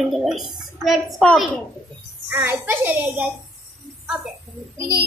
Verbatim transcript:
Let's okay. Ah, it's okay, guys. Okay.